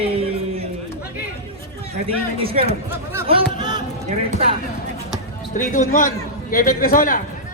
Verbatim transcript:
Nadine Isker. Oh! Direkta. three, two, one. Kevin Cresola.